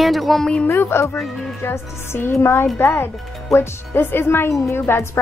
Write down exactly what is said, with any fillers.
And when we move over, you just see my bed, which this is my new bedspread.